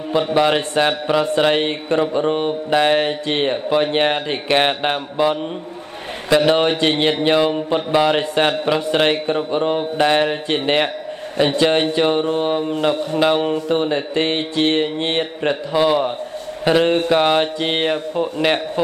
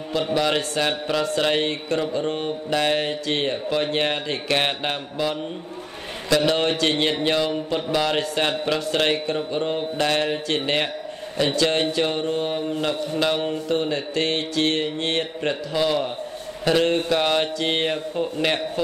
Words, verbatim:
Bột bari sát prasray krup rup đại chỉ ponya thị ca đam bon cả đôi chỉ nhiệt nhôm bột bari sát prasray krup rup đại chỉ nè anh chơi châu ruộng nọc nông tu nè ti chia nhiệt bật thọ rư ca chia phụ nè